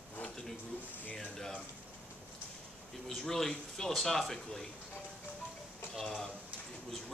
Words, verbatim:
with the new group, and um, it was really philosophically, uh, it was